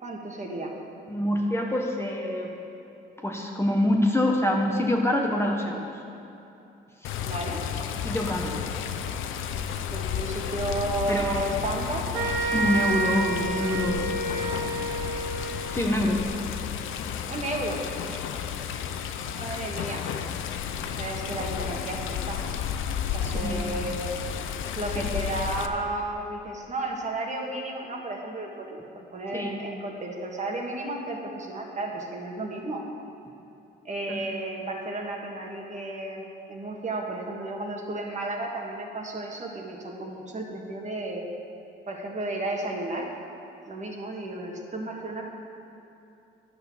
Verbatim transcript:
¿Cuánto sería? En Murcia, pues, eh, pues como mucho, o sea, un sitio caro te cobra dos euros. Vale. Sitio caro. ¿Un sitio pero cuánto? Un euro, un euro. Sí, un euro. ¿Un euro? Madre mía. Es que la diferencia es lo que te da, dices, no, el salario mínimo, no, por ejemplo, por poner sí. en, en contexto, el salario mínimo interprofesional, claro, pues que no es lo mismo. Eh, en Barcelona que nadie que en Murcia, o por ejemplo, yo cuando estuve en Málaga también me pasó eso, que me chocó mucho el precio de, por ejemplo, de ir a desayunar. Lo mismo, digo, esto en Barcelona